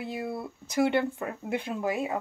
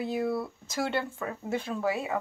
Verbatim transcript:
you two different different way of